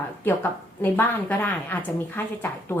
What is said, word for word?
เกี่ยวกับในบ้านก็ได้อาจจะมีค่าใช้จ่ายตัว